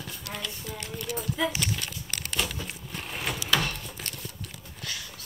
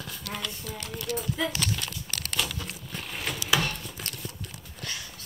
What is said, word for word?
And then we go with this.